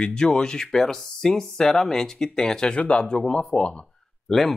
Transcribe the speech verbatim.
vídeo de hoje. Espero sinceramente que tenha te ajudado de alguma forma. Lembrando